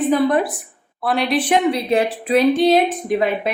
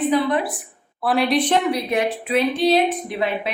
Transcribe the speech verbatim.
numbers. On addition, we get twenty-eight divided by